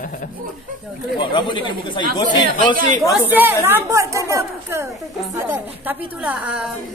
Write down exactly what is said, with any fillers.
Oh, rambut dia kena muka saya. Gosip, gosip. Gosip, rambut kena muka. Tapi itulah um,